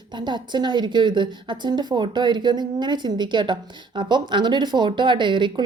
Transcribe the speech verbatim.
തൻ്റെ അച്ഛനായിരിക്കും ഇത്, അച്ഛൻ്റെ ഫോട്ടോ ആയിരിക്കും എന്ന് ഇങ്ങനെ ചിന്തിക്കുക കേട്ടോ. അപ്പം അങ്ങനെ ഒരു ഫോട്ടോ ആ ഡയറിക്കുള്ളിൽ